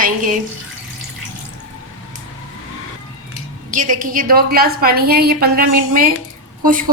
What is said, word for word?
आएंगे। ये देखिए ये दो गिलास पानी है, ये पंद्रह मिनट में खुश्क